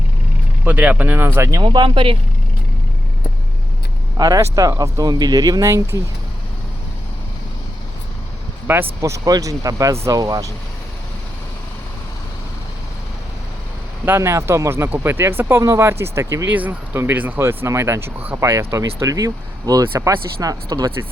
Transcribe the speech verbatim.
подряпини на задньому бампері, а решта автомобіль рівненький, без пошкоджень та без зауважень. Дане авто можна купити як за повну вартість, так і в лізинг. Автомобіль знаходиться на майданчику Хапає авто, місто Львів, вулиця Пасічна, сто двадцять сім.